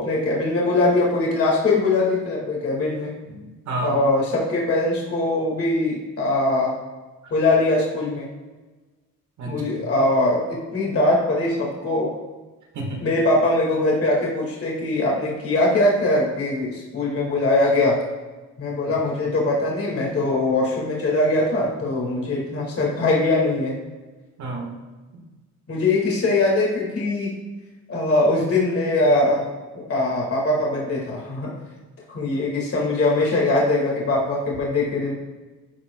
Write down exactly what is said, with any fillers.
अपने कैबिन में बुला दिया, पूरी क्लास को ही बुला देता है अपने कैबिन में, हाँ सबके पेरेंट्स को भी बुला लिया स्कूल में। मुझे इतनी डांट पड़ी सबको। मेरे पापा मेरे को घर पे आके पूछते कि आपने किया क्या क्या कि स्कूल में बुलाया गया। मैं बोला मुझे तो पता नहीं, मैं तो वॉशरूम में चला गया था, तो मुझे इतना सर आइडिया नहीं है। हाँ मुझे एक किस्सा याद है क्योंकि उस दिन मेरे पापा का बर्थडे था। तो ये किस्सा मुझे हमेशा याद रहेगा कि पापा के बर्थडे के दिन